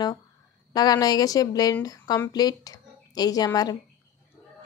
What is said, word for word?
লাগানো হয়ে গেছে, ব্লেন্ড কমপ্লিট। এই যে আমার